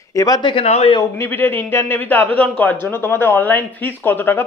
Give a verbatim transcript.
এবার দেখে নাও এই অগ্নিবীরের ইন্ডিয়ান নেভিতে আবেদন করার জন্য তোমাদের অনলাইন ফিস কত টাকা